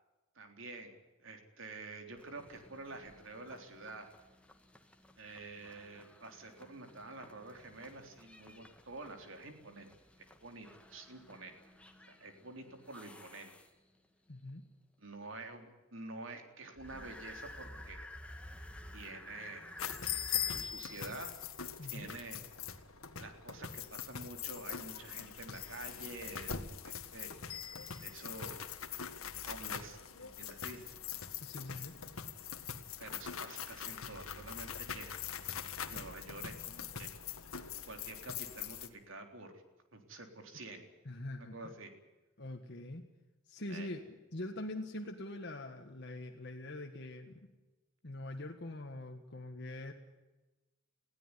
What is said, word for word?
También, este, yo creo que es por el ajetreo de la ciudad. Eh, pasé por donde estaban las Torres Gemelas y muy bonito. Toda la ciudad es imponente, es bonito, es imponente. O sea, es bonito por lo imponente. Uh-huh. No es, no es que es una belleza porque tiene suciedad, tiene las cosas que pasan mucho, hay mucha gente en la calle, este, eso, es así. Sí, sí. Pero eso pasa casi en todo, solamente que Nueva York es como que cualquier capital multiplicada por, no sé, por cien, algo así. Ok. Sí, sí, yo también siempre tuve la, la, la idea de que Nueva York como, como que